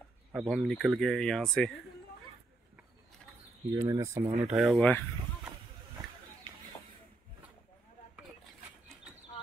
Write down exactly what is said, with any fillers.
अब हम निकल गए यहाँ से। ये मैंने सामान उठाया हुआ है।